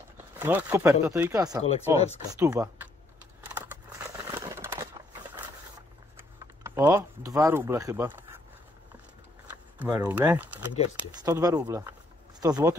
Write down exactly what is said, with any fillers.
No koperta to i kasa. Kolekcjonerska. O, stuwa. O, dwa ruble chyba. Dwa ruble? Węgierskie. sto dwa ruble. sto złotych.